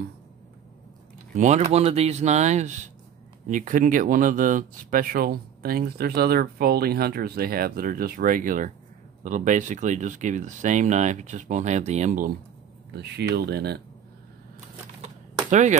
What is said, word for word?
wanted one of these knives and you couldn't get one of the special things, there's other folding hunters they have that are just regular. That'll basically just give you the same knife, it just won't have the emblem, the shield in it. So there you go.